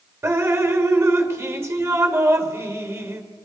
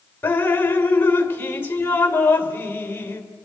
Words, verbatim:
Belle chi ti amavi,